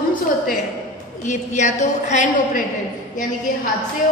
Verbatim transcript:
pumps होते हैं, ये या तो हैंड ऑपरेटेड यानी कि हाथ से